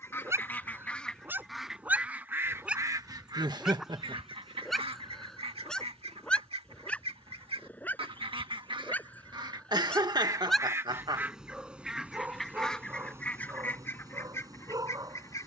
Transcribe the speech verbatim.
(no speech)